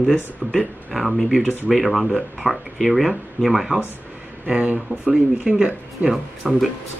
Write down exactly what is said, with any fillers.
this a bit, uh, maybe just raid around the park area near my house, and hopefully we can get, you know, some good